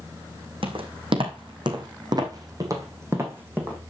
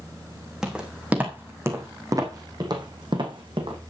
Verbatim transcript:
(no speech)